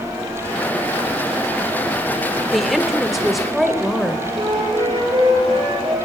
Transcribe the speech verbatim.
The entrance was quite large.